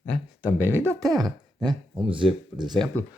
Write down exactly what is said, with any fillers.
né? Também vem da terra, né? Vamos dizer, por exemplo,